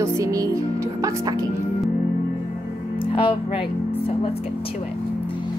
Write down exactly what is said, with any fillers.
you'll see me do her box packing. All right, so let's get to it.